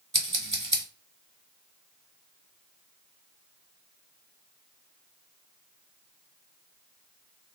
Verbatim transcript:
(no speech)